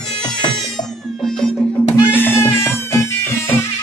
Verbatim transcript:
(no speech)